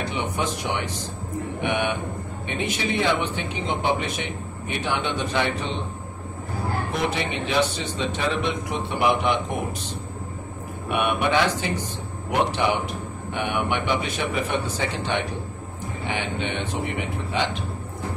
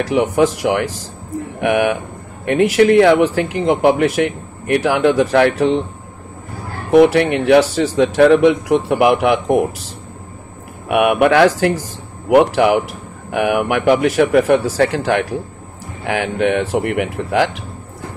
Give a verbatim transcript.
Of first choice. Uh, initially I was thinking of publishing it under the title Courting Injustice, the Terrible Truth About Our Courts. Uh, but as things worked out, uh, my publisher preferred the second title, and uh, so we went with that.